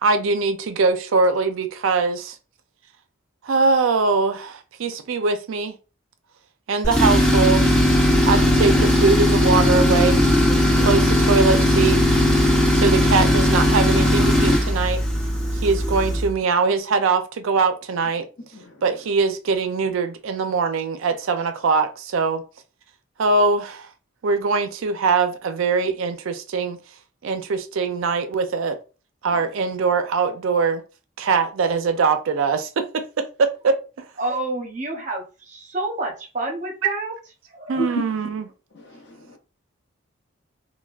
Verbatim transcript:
I do need to go shortly because, oh, peace be with me and the household. I have to take the food and the water away, close the toilet seat so the cat does not have anything to eat tonight. He is going to meow his head off to go out tonight, but he is getting neutered in the morning at seven o'clock. So, oh, we're going to have a very interesting, interesting night with a our indoor-outdoor cat that has adopted us. Oh, you have so much fun with that? Hmm.